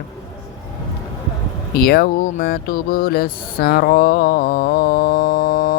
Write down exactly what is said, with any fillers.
يوم تبلى السرائر